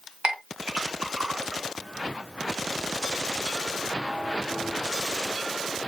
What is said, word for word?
(no speech)